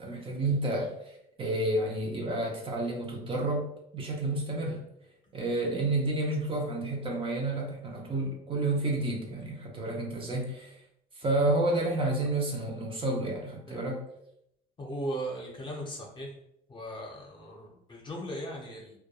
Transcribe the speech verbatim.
فمحتاج إن أنت آه، يعني يبقى تتعلم وتتدرب بشكل مستمر. آه، لأن الدنيا مش بتقف عند حتة معينة، لا إحنا على طول كل يوم في جديد، يعني خدت بالك أنت إزاي؟ فهو ده اللي إحنا عايزين بس نو- نوصل له، يعني خدت بالك. هو كلامك صحيح، وبالجملة يعني